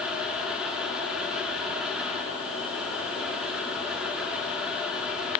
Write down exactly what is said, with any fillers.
(no speech)